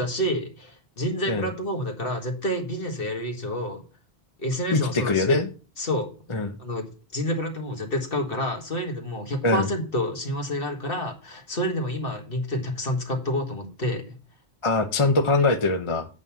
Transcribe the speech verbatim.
だし、人材プラットうん。フォームだから絶対ビジネスやる以上、エスエヌエス も生きてそうだし、くるよね。そう、あうん。の、人材プラットフォームも絶対使うから、そういう意味でもうん。ひゃくパーセント親和性があるから、そういう意味でも今、リンクトインたくさん使っとこうと思って、ああ、ちゃんと考えてるんだ。